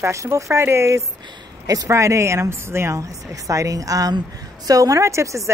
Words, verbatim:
Fashionable Fridays. It's Friday and I'm, you know, it's exciting. Um, so one of my tips is that